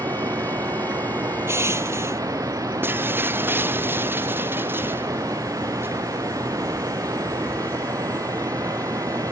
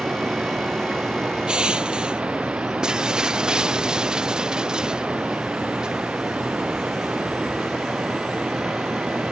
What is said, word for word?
(no speech)